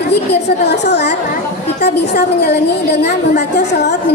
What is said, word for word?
Zikir setelah sholat kita bisa menjalani dengan membaca sholawat